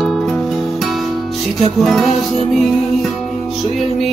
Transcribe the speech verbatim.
Si te acuerdas de mí, soy el mismo.